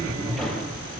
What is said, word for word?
(no speech)